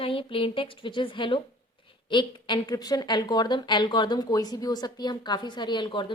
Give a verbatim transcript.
चाहिए plain text which is hello. एक encryption algorithm, algorithm कोई सी भी हो सकती है, हम काफ़ी सारी एल्गोरिदम